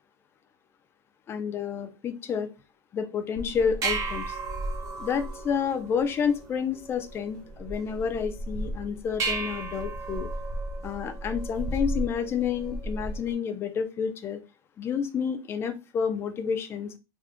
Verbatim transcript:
and uh, picture the potential outcomes. That uh, version brings a strength whenever I see uncertain or doubtful. Uh, and sometimes imagining imagining a better future gives me enough uh, motivations